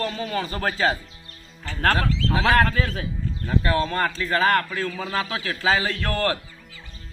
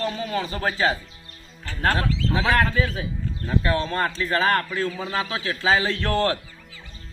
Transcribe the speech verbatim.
અમો માણસો બચ્યા છે ના પણ અમારે ખબર છે નકે ઓમાં આટલી ગળા આપણી ઉંમરના તો કેટલાય લઈ ગયો હોત